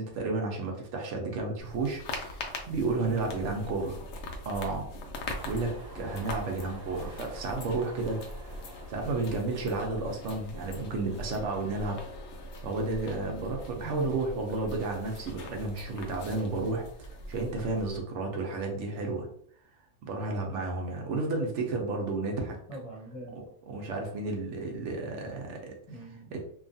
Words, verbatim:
تقريبا عشان ما بتفتحش قد كده ما تشوفوش. بيقولوا هنلعب يا جدعان كوره، اه بيقول لك هنلعب يا جدعان كوره. فساعات بروح كده، ساعات ما بنكملش العدد اصلا، يعني ممكن نبقى سبعه ونلعب. هو ده بحاول اروح والله، باجي على نفسي بتراجع من الشغل تعبان وبروح، عشان انت فاهم الذكريات والحاجات دي حلوه، بروح العب معاهم يعني، ونفضل نفتكر برضه ونضحك طبعا، ومش عارف مين اللي